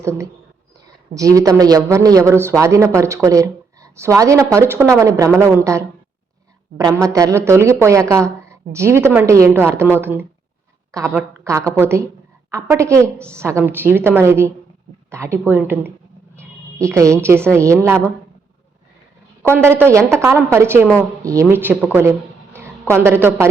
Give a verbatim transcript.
వస్తుంది. జీవితంలో ఎవరిని ఎవరు స్వాధీనపరుచుకోలేరు. స్వాధీనపరుచుకున్నామని భ్రమలో ఉంటారు. బ్రహ్మ తెరలు తొలగిపోయాక జీవితం అంటే ఏంటో అర్థమవుతుంది. కాబ కాకపోతే అప్పటికే సగం జీవితం అనేది దాటిపోయి ఉంటుంది. ఇక ఏం చేసినా ఏం లాభం? కొందరితో ఎంతకాలం పరిచయమో ఏమీ చెప్పుకోలేం. కొందరితో పరి